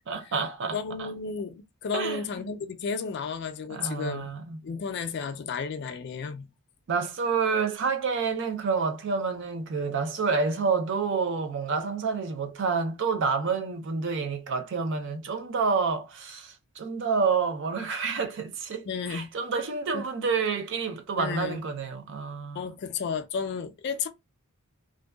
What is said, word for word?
그런, 그런 장면들이 계속 나와가지고 지금 아, 인터넷에 아주 난리 난리예요. 낯솔 사계는 그럼 어떻게 보면은 그 낯솔에서도 뭔가 상상되지 못한 또 남은 분들이니까 어떻게 보면은 좀 더, 좀 더 뭐라고 해야 되지? 네. 좀 더 힘든 분들끼리 또 만나는 네. 거네요. 아, 어, 그쵸. 좀 일 차